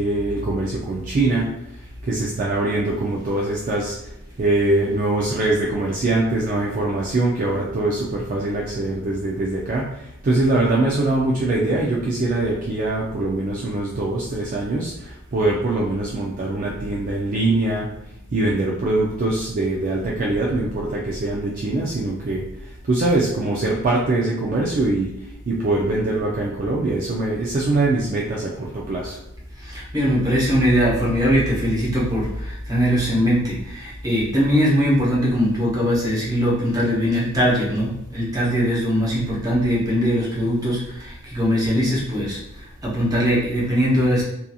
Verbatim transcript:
el comercio con China, que se están abriendo como todas estas eh, nuevas redes de comerciantes, nueva información, que ahora todo es súper fácil acceder desde, desde acá. Entonces la verdad me ha sonado mucho la idea y yo quisiera de aquí a por lo menos unos dos, tres años poder por lo menos montar una tienda en línea y vender productos de, de alta calidad, no importa que sean de China, sino que tú sabes, como ser parte de ese comercio y, y poder venderlo acá en Colombia. Eso me, esa es una de mis metas a corto plazo. Bien, me parece una idea formidable y te felicito por tener eso en mente. Eh, también es muy importante, como tú acabas de decirlo, apuntarle bien al target, ¿no? El target es lo más importante, depende de los productos que comercialices, pues apuntarle dependiendo de